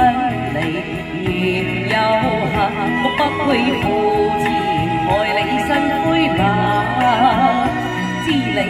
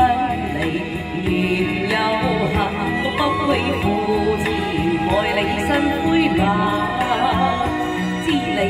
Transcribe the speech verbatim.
離原有恨，我不會負前愛你身灰冷。